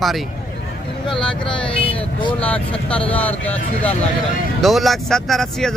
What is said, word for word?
इनका लग रहा है दो लाख सत्तर हजार अस्सी हजार लग रहा है दो लाख सत्तर अस्सी हजार